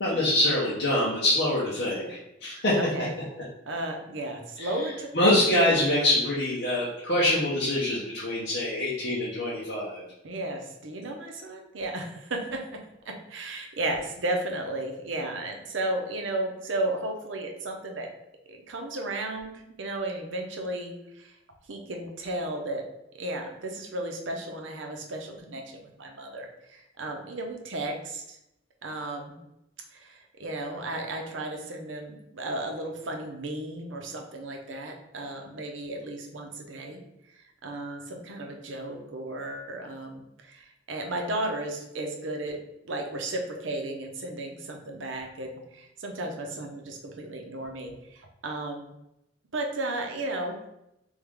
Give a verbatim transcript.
Not necessarily dumb, but slower to think. Okay. Uh, yeah, slower to think. Most guys make some pretty, uh, questionable decisions between, say, eighteen and twenty-five. Yes. Do you know my son? Yeah. Yes, definitely. Yeah, and so, you know, so hopefully it's something that it comes around, you know, and eventually he can tell that, yeah, this is really special and I have a special connection with my mother. Um, you know, we text, um, you know, I, I try to send them a, a little funny meme or something like that, uh, maybe at least once a day, uh, some kind of a joke or, um, and my daughter is is good at like reciprocating and sending something back, and sometimes my son will just completely ignore me. Um, but uh, you know,